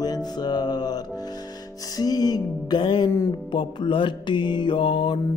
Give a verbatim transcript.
influencer, she gained popularity on